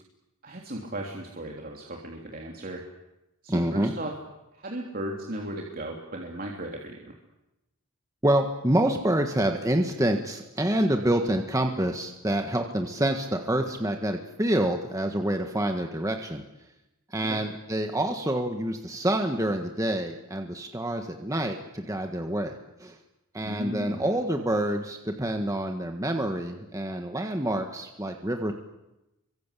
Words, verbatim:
I had some questions for you that I was hoping you could answer. So, first hmm off, how do birds know where to go when they migrate every year? Well, most birds have instincts and a built in compass that help them sense the Earth's magnetic field as a way to find their direction. Okay. And they also use the sun during the day and the stars at night to guide their way. And then Mm, older birds depend on their memory and landmarks like rivers